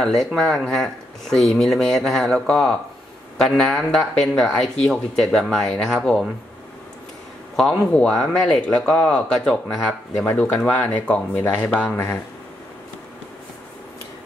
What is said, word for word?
เล็กมากนะฮะสี่มิลลิเมตรนะฮะแล้วก็กันน้ำเป็นแบบ ไอ พี หกสิบเจ็ด แบบใหม่นะครับผมพร้อมหัวแม่เหล็กแล้วก็กระจกนะครับเดี๋ยวมาดูกันว่าในกล่องมีอะไรให้บ้างนะฮะ